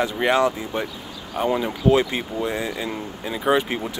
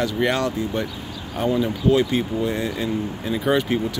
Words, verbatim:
as reality, but I want to employ people and, and, and encourage people to